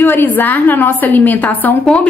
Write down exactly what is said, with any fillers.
priorizar na nossa alimentação com